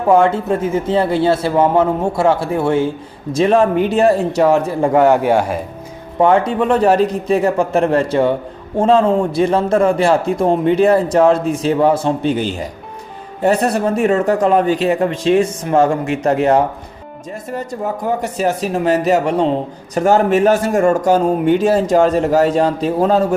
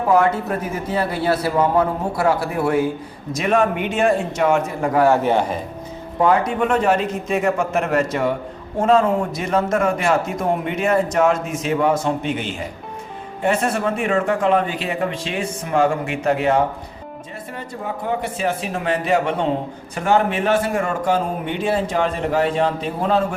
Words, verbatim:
Party ਪ੍ਰਤੀ ਦਿੱਤੀਆਂ ਗਈਆਂ ਸੇਵਾਵਾਂ ਨੂੰ ਮੁੱਖ ਰੱਖਦੇ ਹੋਏ ਜ਼ਿਲ੍ਹਾ ਮੀਡੀਆ ਇੰਚਾਰਜ ਲਗਾਇਆ ਗਿਆ ਹੈ। ਪਾਰਟੀ ਵੱਲੋਂ ਜਾਰੀ ਕੀਤੇ ਗਏ ਪੱਤਰ ਵਿੱਚ ਉਹਨਾਂ ਨੂੰ ਜਲੰਧਰ ਦਿਹਾਤੀ ਤੋਂ ਮੀਡੀਆ ਇੰਚਾਰਜ ਦੀ ਸੇਵਾ ਸੌਂਪੀ ਗਈ ਹੈ। ਇਸ ਸੰਬੰਧੀ ਰੁੜਕਾ ਕਲਾਂ ਵਿਖੇ ਇੱਕ ਵਿਸ਼ੇਸ਼ ਸਮਾਗਮ ਕੀਤਾ ਗਿਆ, ਜਿਸ ਵਿੱਚ ਵੱਖ-ਵੱਖ ਸਿਆਸੀ ਨੁਮਾਇੰਦਿਆਂ ਵੱਲੋਂ ਸਰਦਾਰ ਮੇਲਾ ਸਿੰਘ ਰੁੜਕਾ ਨੂੰ ਮੀਡੀਆ ਇੰਚਾਰਜ ਲਗਾਏ ਜਾਣ ਤੇ ਉਹਨਾਂ ਨੂੰ